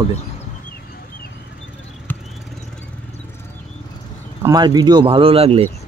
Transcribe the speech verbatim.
হবে। আমার ভিডিও ভালো লাগলে